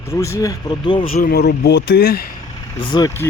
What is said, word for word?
Друзі, продовжуємо роботи з